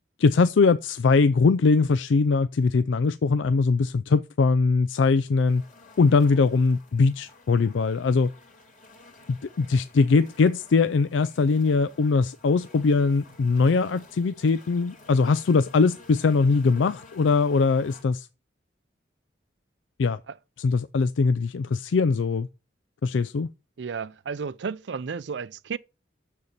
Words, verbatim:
Jetzt hast du ja zwei grundlegend verschiedene Aktivitäten angesprochen. Einmal so 'n bisschen Töpfern, Zeichnen und dann wiederum Beachvolleyball. Also, d dich dir geht geht's dir in erster Linie um das Ausprobieren neuer Aktivitäten? Also, hast du das alles bisher noch nie gemacht oder oder ist das ja, sind das alles Dinge, die dich interessieren so? Verstehst du? Ja, also Töpfern, ne, so als Kind